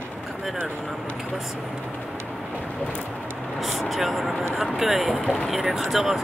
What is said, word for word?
카메라로 한번 켜봤습니다. 제가 그러면 학교에 얘를 가져가서